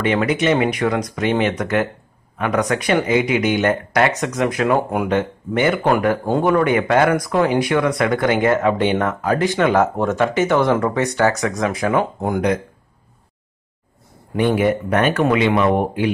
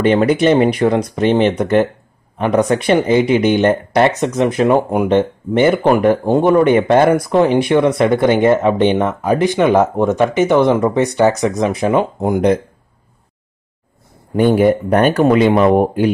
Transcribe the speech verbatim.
Mediclaim insurance பிரீமியத்துக்கு under section eighty டியில் tax எக்ஸம்ஷனும் உண்டு. மேற்கொண்டு உங்களுடைய பேரண்ட்ஸ்க்கும் இன்சூரன்ஸ் எடுக்கிறீங்க அப்படின்னா அடிஷ்னலாக ஒரு தேர்ட்டி தௌசண்ட் ருபீஸ் டேக்ஸ் எக்ஸம்ஷனும் உண்டு. நீங்கள் பேங்க் மூலியமாவோ இல்லை